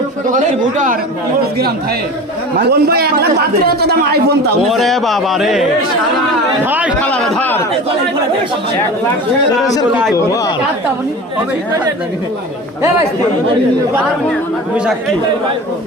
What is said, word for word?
বাবা রে ভাই খালা ধার এক লাখ